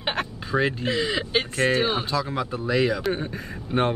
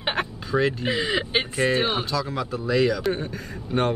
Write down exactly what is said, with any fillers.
Pretty. It's okay, still... I'm talking about the layup. No.